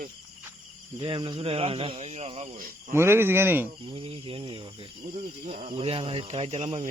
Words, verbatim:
মরে গেছি কেন?